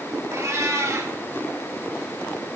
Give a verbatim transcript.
(no speech)